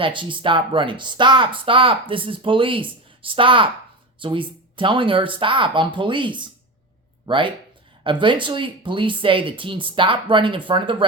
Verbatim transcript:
that she stop running. Stop, stop, this is police, stop. So he's telling her, stop, I'm police, right? Eventually, police say the teen stopped running in front of the